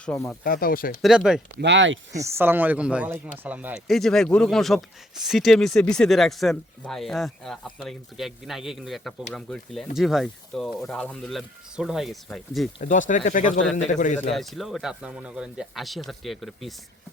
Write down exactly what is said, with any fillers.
ভাই ভাই আসসালামু আলাইকুম ভাই। ওয়ালাইকুম আসসালাম ভাই। এই যে ভাই গরু কোন সব সিটে মিসে বিছে দিয়ে রাখছেন ভাই, আপনারা কিন্তু একদিন আগে কিন্তু একটা প্রোগ্রাম করেছিলেন। জি ভাই, তো ওটা আলহামদুলিল্লাহ সোল্ড হয়ে গেছে ভাই। জি, দশ টাকার একটা প্যাকেজ করে দিতে করে গেছিল, ওটা আপনারা মনে করেন যে আশি হাজার টাকা করে পিস